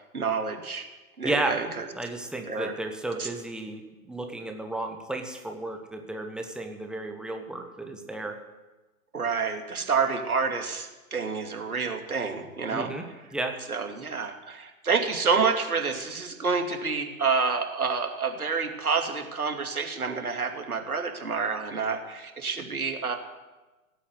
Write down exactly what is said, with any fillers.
knowledge. Yeah, Yeah, I because just think that they're they're so busy looking in the wrong place for work that they're missing the very real work that is there. right. The starving artist thing is a real thing, you know? Mhm. Yeah. So, yeah. Thank you so much for this. This is going to be uh, a, a very positive conversation I'm going to have with my brother tomorrow, and uh, it should be uh,